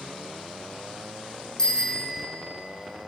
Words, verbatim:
(no speech)